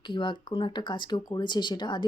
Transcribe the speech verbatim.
কিংবা কোনো একটা কাজ কেউ করেছে সেটা আদৌ